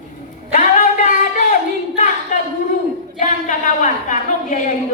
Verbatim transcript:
Kalau nggak ada, minta ke guru, jangan ke kawan, karena biaya hidup